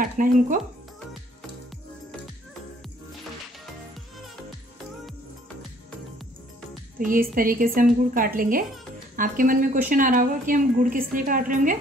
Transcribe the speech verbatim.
काटना है हमको। तो ये इस तरीके से हम गुड़ काट लेंगे। आपके मन में क्वेश्चन आ रहा होगा कि हम गुड़ किस लिए काट रहे होंगे।